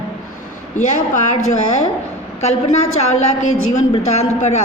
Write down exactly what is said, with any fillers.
यह पाठ जो है कल्पना चावला के जीवन वृत्तांत पर